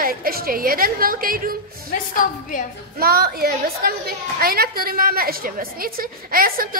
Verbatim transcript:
Ještě jeden velký dům. Ve stavbě. No, je ve stavbě. A jinak tady máme ještě vesnici. A já jsem to